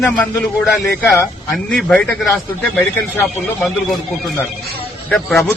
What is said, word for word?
మందులు కూడా లేక అన్ని బయటకు రాస్తుంటే మెడికల్ షాపుల్లో మందులు కొనుక్కుంటున్నారు. అంటే ప్రభుత్వం